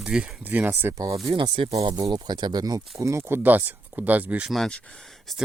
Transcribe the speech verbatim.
Дві, дві насипала, дві насипала, було б хоча б, ну, ну кудись, кудись більш-менш.